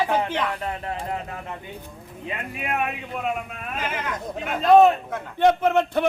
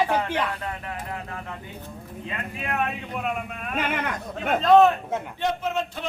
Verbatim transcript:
சத்தியா என்னையா அழிக்க போறாளம்மா எப்ப